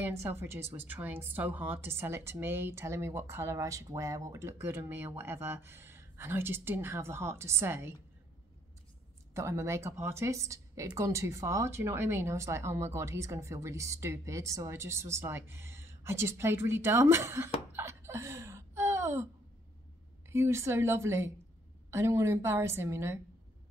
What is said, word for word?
And Selfridges was trying so hard to sell it to me, telling me what colour I should wear, what would look good on me or whatever. And I just didn't have the heart to say that I'm a makeup artist. It had gone too far, do you know what I mean? I was like, oh my God, he's going to feel really stupid. So I just was like, I just played really dumb. Oh, he was so lovely. I don't want to embarrass him, you know.